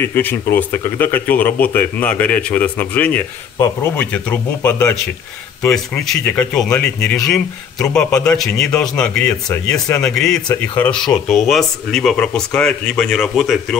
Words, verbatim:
Очень просто. Когда котел работает на горячее водоснабжение, попробуйте трубу подачи. То есть включите котел на летний режим, труба подачи не должна греться. Если она греется и хорошо, то у вас либо пропускает, либо не работает трёх